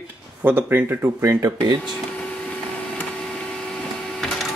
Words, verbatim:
for the printer to print a page.